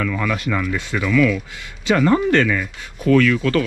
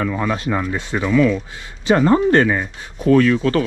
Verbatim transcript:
の話なんですけども、じゃあなんでね、こういうことが